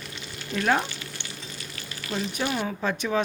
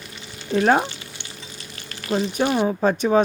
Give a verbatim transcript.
ఇలా కొంచెం పచ్చివాసన